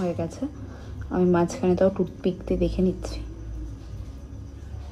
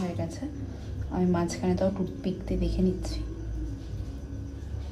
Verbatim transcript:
হয়ে গেছে। আমি মাঝখানে তাও টুথপিক দিয়ে দেখে নিচ্ছি।